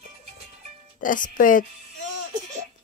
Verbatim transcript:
That's bad.